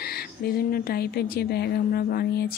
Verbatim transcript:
বিভিন্ন টাইপের যে ব্যাগ আমরা বানিয়েছি